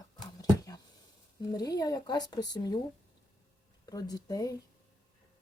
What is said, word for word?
Така мрія. Мрія якась про сім'ю, про дітей.